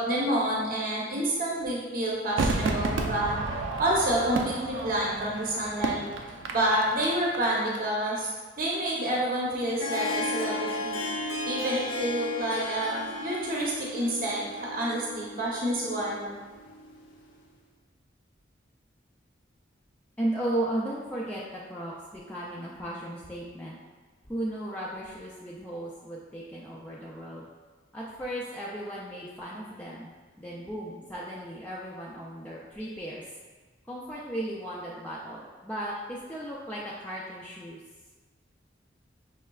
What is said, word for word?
lemon, and instantly feel fashionable but also completely bland from the sunlight. But they were fun because they made everyone feel like a celebrity, even if they look like a futuristic insect. Honestly, fashion is wild. And oh, uh, don't forget the Crocs becoming a fashion statement. Who knew rubber shoes with holes would taken over the world? At first, everyone made fun of them. Then, boom, suddenly everyone owned their three pairs. Comfort really won that battle, but they still look like a cartoon shoes.